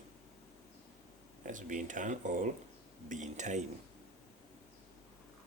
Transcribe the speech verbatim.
as Bintang or Bintain.